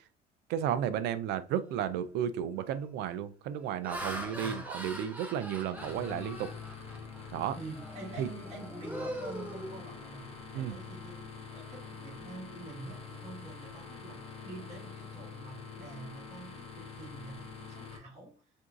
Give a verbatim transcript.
Cái sản phẩm này bên em là rất là được ưa chuộng bởi khách nước ngoài luôn, khách nước ngoài nào hầu như đi họ đều đi rất là nhiều lần, họ quay lại liên tục. Đó, Ừm, anh thì anh anh cũng định nói câu câu câu hỏi là tại ừm, vì thì ở cách Việt Nam của mình á, thông thường người ta thích là đi tới một cái chỗ mà để người ta chụp hình, người ta chụp sống ảo.